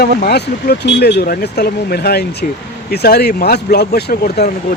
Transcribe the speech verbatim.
Mass look లో చూడలేదు రంగస్థలము మినహాయించి, ఈసారి మాస్ బ్లాక్ బస్టర్ కొడతారనుకో.